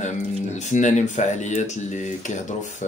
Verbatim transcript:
من الفنانين والفعاليات اللي كيهضروا في